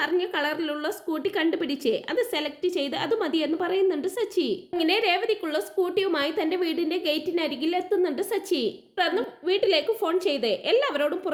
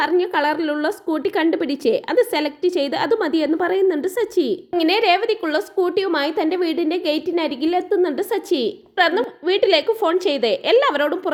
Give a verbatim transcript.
പറഞ്ഞ കളറിലുള്ള സ്കൂട്ടി കണ്ടുപിടിച്ചേ അത് സെലക്ട് ചെയ്ത് അത് മതിയെന്ന് പറയുന്നുണ്ട് സച്ചി. ഇങ്ങനെ രേവതിക്കുള്ള സ്കൂട്ടിയുമായി തന്റെ വീടിന്റെ ഗേറ്റിനരികിൽ എത്തുന്നുണ്ട് സച്ചി. വീട്ടിലേക്ക് ഫോൺ ചെയ്തേ എല്ലാവരോടും